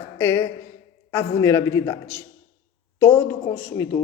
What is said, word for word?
é a vulnerabilidade. Todo consumidor